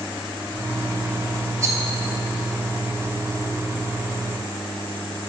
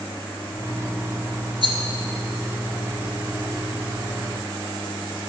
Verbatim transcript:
(no speech)